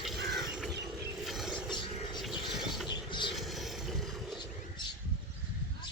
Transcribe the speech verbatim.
(no speech)